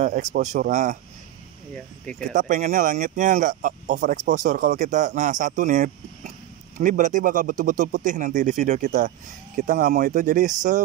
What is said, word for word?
exposure. Nah, iya, kita pengennya langitnya nggak over exposure. Kalau kita, nah satu nih, ini berarti bakal betul-betul putih nanti di video kita. Kita nggak mau itu, jadi se